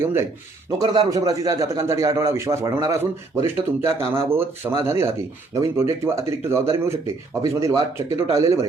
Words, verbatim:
येऊन जाईल. नोकरदार वृषभ राशीच्या जातकांसाठी आठवडा विश्वास वाढवणारा असून वरिष्ठ तुमच्या कामाबाबत समाधानी राहतील. नवीन प्रोजेक्ट किंवा अतिरिक्त जबाबदारी मिळू शकते. ऑफिसमधील वाद शक्यतो टाळलेले बरे.